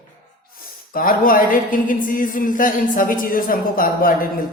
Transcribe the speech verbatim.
Carbohydrate किन किन चीजों से मिलता है? इन सभी चीजों से हमको कार्बोहाइड्रेट मिलता है।